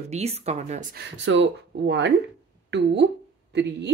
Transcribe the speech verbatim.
these corners. So one, two, three,